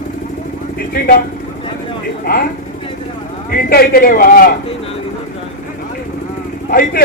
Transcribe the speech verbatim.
ఇచ్చిందా? ఇంట అయితే లేవా? అయితే